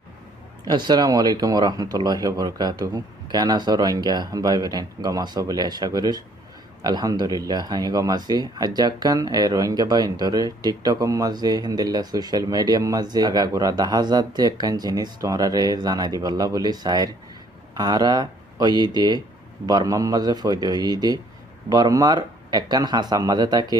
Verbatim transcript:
আসসালামু আলাইকুম ওরহমতুল্লাহি ওবরকাতুহু। কেন আছো রোহিঙ্গা ভাই বোনেন? গমাছো বলে আশা করি। আলহামদুলিল্লাহ আমি গমাছি। আজাকান এ রোহিঙ্গা বাইন ধরে টিকটকের মাঝে হিন্দিল্লা সোশ্যাল মিডিয়ার মাঝে আগাগোড়া দেখা যাচ্ছে একখান জিনিস তোমরারে জানাই দিবল্লা বলি চাইর আরা ওই দিয়ে বর্মার মাঝে ফয়দে ওই দিয়ে বর্মার একখান হাসার মাঝে তাকে